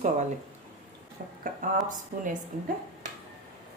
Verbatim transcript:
వేసుకోవాలి. ఒక half spoon వేసుకుంటే